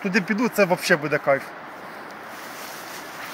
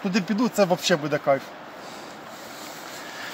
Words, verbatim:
Туди піду, це взагалі буде кайф.